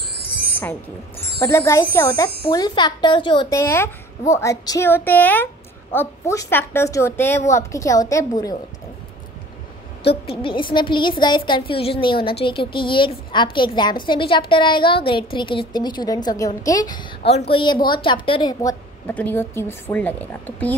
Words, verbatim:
Thank you. मतलब guys क्या होता है, पुल फैक्टर्स जो होते हैं वो अच्छे होते हैं और पुश फैक्टर्स जो होते हैं वो आपके क्या होते हैं, बुरे होते हैं। तो इसमें प्लीज़ गाइस कंफ्यूजन नहीं होना चाहिए, क्योंकि ये आपके एग्जाम्स में भी चैप्टर आएगा, ग्रेड थ्री के जितने भी स्टूडेंट्स होंगे उनके, और उनको ये बहुत चैप्टर बहुत मतलब यूजफुल लगेगा। तो प्लीज़